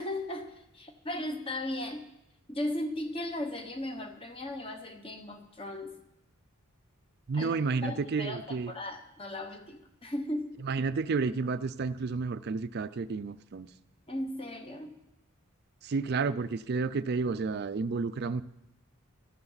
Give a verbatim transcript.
Pero está bien. Yo sentí que la serie mejor premiada iba a ser Game of Thrones. No, Al- la imagínate que, primera que, temporada, no la última. imagínate que Breaking Bad está incluso mejor calificada que Game of Thrones. ¿En serio? Sí, claro, porque es que lo que te digo, o sea, involucra mucho.